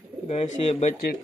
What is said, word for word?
gas ये बच्चे